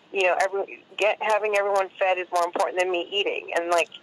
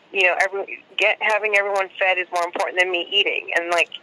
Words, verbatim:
you know, every, get, having everyone fed is more important than me eating. And, like,